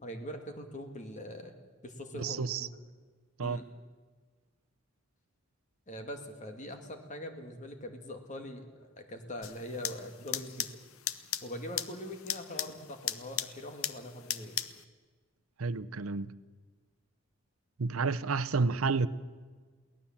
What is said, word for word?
هيجبرك تاكل طرق بال- بالصوص اللي هو بيحطه. بالصوص. اه. امم آه، بس فدي احسن حاجه بالنسبه لي كبيتزا ايطالي اكلتها، اللي هي دومينيز بيتزا. وبجيبها كل يوم اتنين عشان العرض بتاعهم، اللي هو اشتري واحده وبعدين احط زي. حلو الكلام ده. انت عارف احسن محل